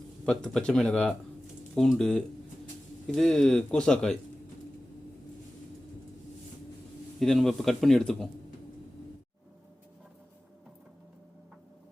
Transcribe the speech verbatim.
பத்து பச்சை மிளகாய், பூண்டு, இது கூசாக்காய். இதை நம்ம இப்போ கட் பண்ணி எடுத்துப்போம்.